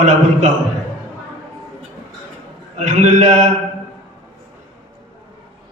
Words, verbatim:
Alhamdulillah,